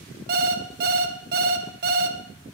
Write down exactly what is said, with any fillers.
(no speech)